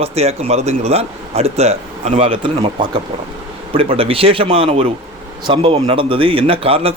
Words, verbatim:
அவஸ்தையாக்கும் வருதுங்கிறது தான் அடுத்த அனுவாகத்தில் நம்ம பார்க்க போகிறோம். இப்படிப்பட்ட விசேஷமான ஒரு சம்பவம் நடந்தது. என்ன காரணத்தினால்